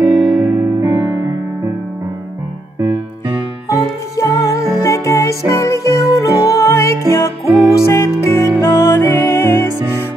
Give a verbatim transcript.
On jälle käis meil jõuluaeg ja kuused külla ees.